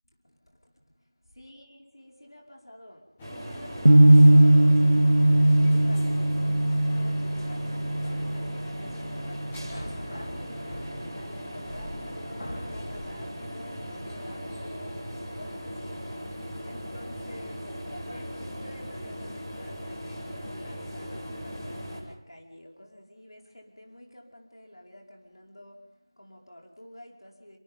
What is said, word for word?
Sí, sí, sí me ha pasado. Ajá, y al entrar ya ajá, entra el resultado de todos tus datos. Entonces, por ejemplo, tú debes de hacer mucho cuando, por ejemplo, sales a caminar en la calle o cosas así, y ves gente muy campante de la vida caminando como tortuga y tú así de,